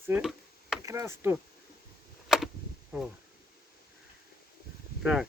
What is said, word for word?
Це якраз то. О. Так.